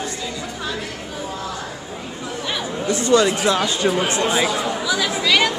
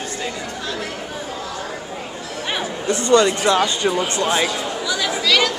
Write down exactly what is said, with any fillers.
This is what exhaustion looks like.